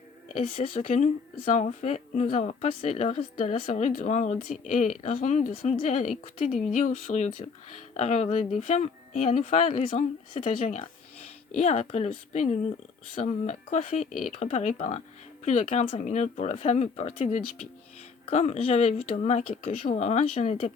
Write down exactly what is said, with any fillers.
Et c'est ce que nous avons fait. Nous avons passé le reste de la soirée du vendredi et la journée de samedi à écouter des vidéos sur YouTube, à regarder des films et à nous faire les ongles. C'était génial. Hier, après le souper, nous nous sommes coiffés et préparés pendant plus de quarante-cinq minutes pour le fameux party de J P. Comme j'avais vu Thomas quelques jours avant, je n'étais